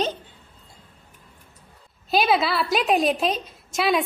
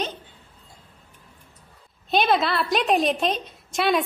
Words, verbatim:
हे बघा आपले तेल येथे छान